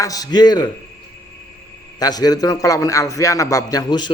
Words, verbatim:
tasghir. Tasghir itu kalau alfiah babnya khusus.